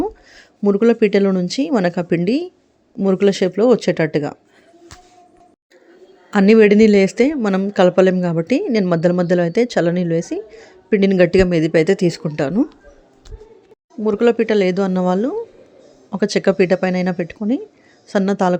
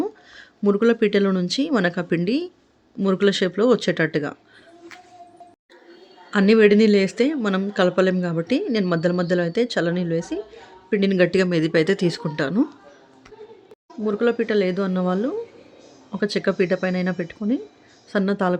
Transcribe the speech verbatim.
మురుకుల పీటలో నుంచి మనకు ఆ పిండి మురుకుల షేప్లో వచ్చేటట్టుగా. అన్ని వేడి నీళ్ళు వేస్తే మనం కలపలేం కాబట్టి నేను మధ్యలో మధ్యలో అయితే చల్లనీళ్ళు వేసి పిండిని గట్టిగా మెదిపి అయితే తీసుకుంటాను. మురుకుల పీట లేదు అన్న వాళ్ళు ఒక చెక్క పీట పైన అయినా పెట్టుకొని సన్న తాల